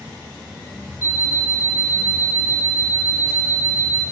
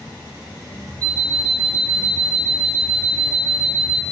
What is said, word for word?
(no speech)